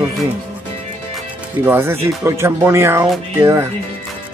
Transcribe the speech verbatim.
Sí. Si lo haces así todo chamboneado, queda